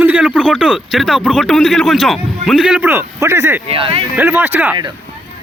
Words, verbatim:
ముందుకెళ్ళి ఇప్పుడు కొట్టు చరిత ఇప్పుడు కొట్టు ముందుకెళ్ళి కొంచెం ముందుకెళ్ళి ఇప్పుడు కొట్టేసి వెళ్ళి ఫాస్ట్గా